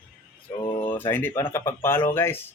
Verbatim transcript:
So, sa hindi pa nakapag-follow guys,